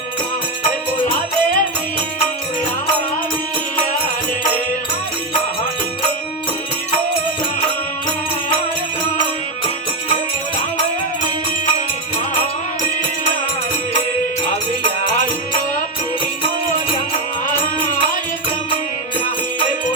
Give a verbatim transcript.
(no speech)